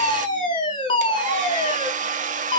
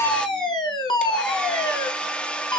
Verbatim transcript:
(no speech)